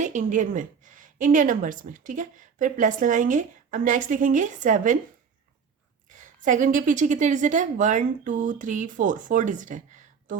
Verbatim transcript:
Indian में, Indian numbers में, ठीक है। फिर प्लस लगाएंगे। अब नेक्स्ट लिखेंगे सेवन, सेवन के पीछे कितने डिजिट है, one two three four, four digit है, तो